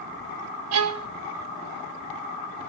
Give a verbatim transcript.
(no speech)